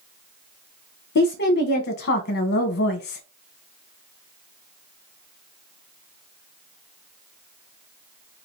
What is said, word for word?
These men began to talk in a low voice.